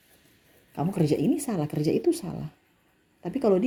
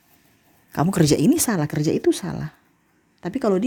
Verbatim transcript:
Kamu kerja ini salah, kerja itu salah. Tapi kalau dia